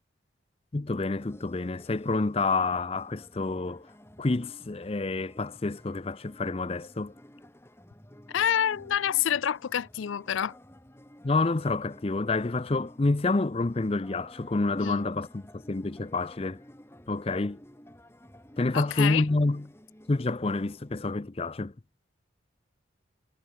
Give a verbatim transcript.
Tutto bene, tutto bene. Sei pronta a questo quiz eh, pazzesco che faccio- faremo adesso? Eh, non essere troppo cattivo, però. No, non sarò cattivo. Dai, ti faccio... Iniziamo rompendo il ghiaccio con una Mm, domanda abbastanza semplice e facile. Ok? Te ne ok. faccio una sul Giappone, visto che so che ti piace.